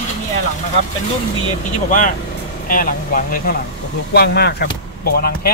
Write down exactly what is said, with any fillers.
ที่มีแอร์หลังนะครับเป็นรุ่น วี ไอ พี ที่บอกว่าแอร์หลังหลังเลยข้างหลังโอ้โหกว้างมากครับเบาะหนังแท้